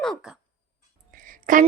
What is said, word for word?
നോക്കാം.